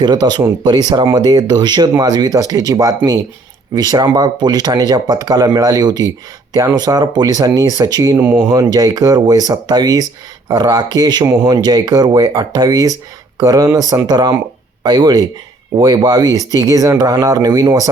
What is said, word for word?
फिरत असून परिसरामध्ये दहशत माजवीत असल्याची बातमी विश्रामबाग पोलीस ठाण्याच्या पथकाला मिळाली होती। त्यानुसार पोलिसांनी सचिन मोहन जयकर वय सत्तावीस, राकेश मोहन जयकर वय अठ्ठावीस, करण संतराम ऐवळे वय बावीस तिघेजण राहणार नवीन वसाहत